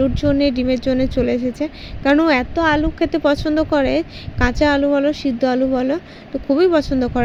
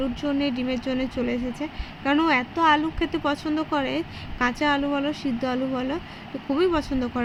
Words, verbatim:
আলুর জন্যে ডিমের জন্য চলে এসেছে, কারণ ও এত আলু খেতে পছন্দ করে, কাঁচা আলু বলো সিদ্ধ আলু বলো, তো খুবই পছন্দ করে।